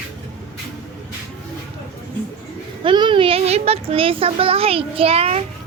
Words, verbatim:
Hey, Mummy, yan yung iba, sa balahay chair.